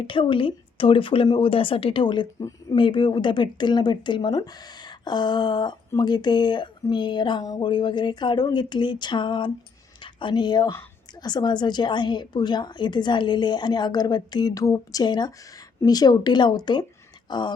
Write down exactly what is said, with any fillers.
ठेवली. थोडी फुलं मी उद्यासाठी ठेवलीत, मे बी उद्या भेटतील ना भेटतील म्हणून. मग इथे मी रांगोळी वगैरे काढून घेतली छान. आणि असं माझं जे आहे पूजा इथे झालेली आहे. आणि अगरबत्ती धूप जे आहे ना मी शेवटी लावते,